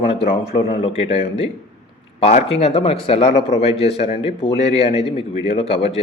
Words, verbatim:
మన గ్రౌండ్ ఫ్లోర్లో లొకేట్ అయి ఉంది. పార్కింగ్ అంతా మనకు సెల్లార్లో ప్రొవైడ్ చేశారండి. పూల్ ఏరియా అనేది మీకు వీడియోలో కవర్